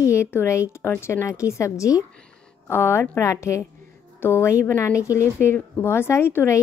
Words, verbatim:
ये तुरई और चना की सब्जी और पराठे। तो वही बनाने के लिए फिर बहुत सारी तुरई